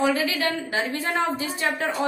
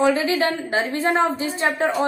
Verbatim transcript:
already done the revision of this chapter.